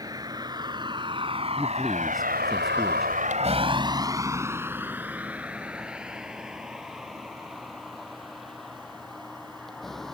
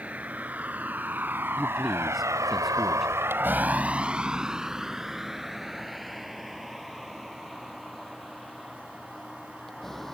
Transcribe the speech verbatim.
"You please," said Scrooge.